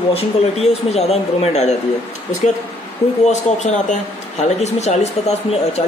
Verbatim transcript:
Washing quality है उसमें ज़्यादा इंप्रूवमेंट आ जाती है। उसके बाद क्विक वॉश का ऑप्शन आता है। हालांकि इसमें चालीस पचास